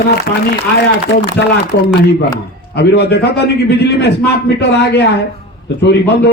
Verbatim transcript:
पानी आया कौन चला कौन नहीं बना। अभी वो देखा था नहीं कि बिजली में स्मार्ट मीटर आ गया है तो चोरी बंद हो